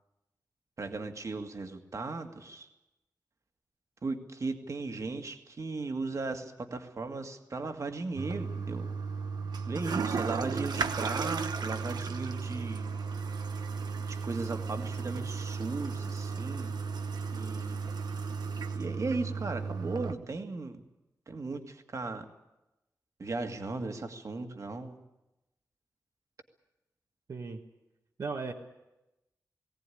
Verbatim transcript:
para garantir os resultados, porque tem gente que usa essas plataformas para lavar dinheiro, entendeu? Vê isso, é lavar dinheiro de tráfico, lavar dinheiro de, de coisas absurdamente sujas, assim. E, e é isso, cara, acabou, não tem, tem muito que ficar viajando nesse assunto, não. Sim. Não, é.